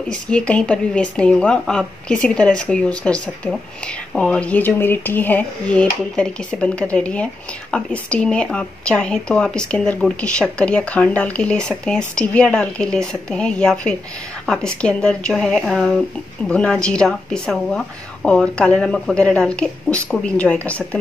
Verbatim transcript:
इस ये कहीं पर भी वेस्ट नहीं होगा, आप किसी भी तरह इसको यूज़ कर सकते हो। और ये जो मेरी टी है ये पूरी तरीके से बनकर रेडी है। अब इस टी में आप चाहे तो आप इसके अंदर गुड़ की शक्कर या खांड डाल के ले सकते हैं, स्टीविया डाल के ले सकते हैं, या फिर आप इसके अंदर जो है भुना जीरा पिसा हुआ और काला नमक वगैरह डाल के उसको भी इंजॉय कर सकते हैं।